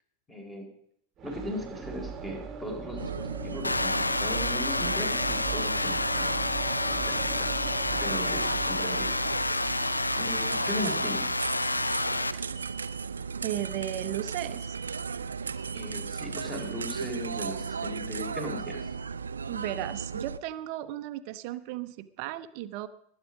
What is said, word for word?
Eh, lo que tienes que hacer es que todos los dispositivos estén conectados a la misma red y todos conectados a Internet, que tengan luz comprendida. Eh, ¿Qué demás tienes? Eh, de luces. Eh, sí, o sea, luces, del asistente. ¿Qué nomás tienes? Verás, yo tengo una habitación principal y do-